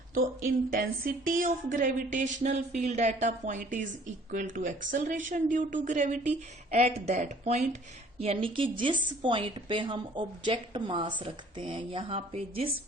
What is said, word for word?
तो intensity of gravitational field at a point is equal to acceleration due to gravity at that point, यानी कि जिस point पे हम ऑब्जेक्ट मास रखते हैं, यहाँ पे जिस